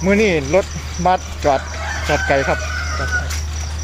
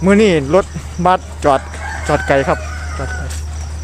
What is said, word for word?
มื้อนี้รถบัสจอดจอดไกลครับจอดไกล